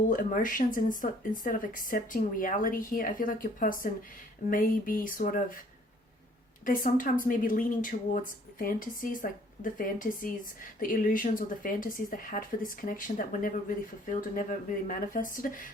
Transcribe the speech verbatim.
emotions, and instead, instead of accepting reality here, I feel like your person may be sort of, they sometimes may be leaning towards fantasies, like the fantasies, the illusions or the fantasies they had for this connection that were never really fulfilled or never really manifested.